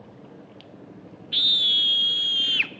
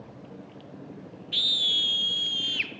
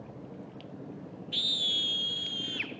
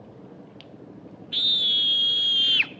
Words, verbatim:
(no speech)